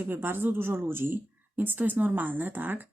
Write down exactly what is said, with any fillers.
bardzo dużo ludzi, więc to jest normalne, tak?